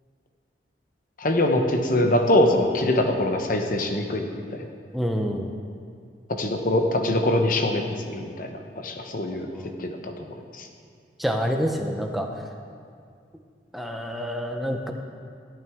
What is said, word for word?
太陽の鉄だと、その切れたところが再生しにくいみたいな。うん。立ちどころ、立ちどころに消滅するみたいな、確かそういう設計だったと思います。じゃああれですよね、なんか、あー、なんか、